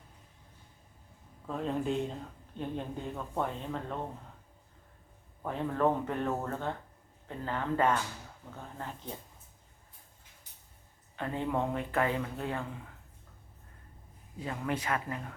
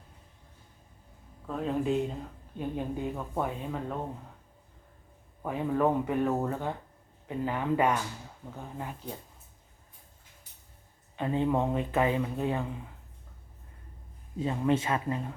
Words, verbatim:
ก็ยังดีนะยังยังดีกว่าปล่อยให้มันโล่งปล่อยให้มันโล่งเป็นรูแล้วก็เป็นน้ำด่างมันก็น่าเกลียดอันนี้มองไกลๆมันก็ยังยังไม่ชัดนะครับ